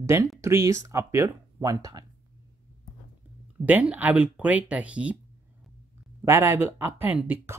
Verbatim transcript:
Then three is appeared one time. Then I will create a heap where I will append the